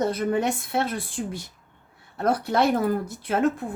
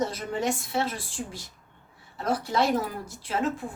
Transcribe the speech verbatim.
je me laisse faire, je subis. Alors que là, on nous dit, tu as le pouvoir.